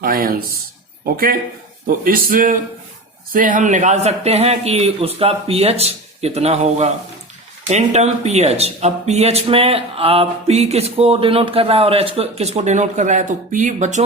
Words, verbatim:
Ions. Okay, तो इस से हम निकाल सकते हैं कि उसका पीएच कितना होगा इन टर्म पीएच। अब पीएच में आप पी किसको डिनोट कर रहा है और एच किसको डिनोट कर रहा है, तो पी बच्चों